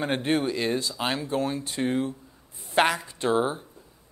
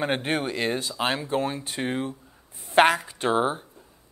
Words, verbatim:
What I'm going to do is I'm going to factor